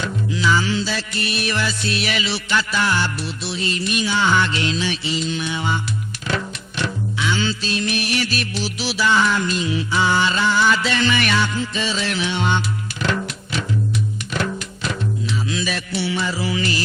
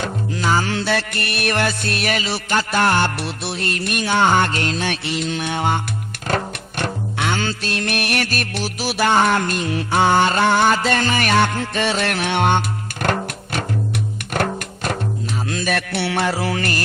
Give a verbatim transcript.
නන්ද කීව සියලු කතා බුදු හිමින් අහගෙන ඉන්නවා. අන්තිමේදී බුදු දහමින් ආරාධනයක් කරනවා. නන්ද කුමරුනි